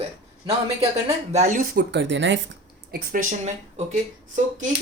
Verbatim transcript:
ना हमें क्या करना है, वैल्यूज़ पुट कर देना है इस एक्सप्रेशन में. ओके, सो के